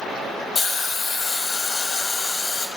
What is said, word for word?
(no speech)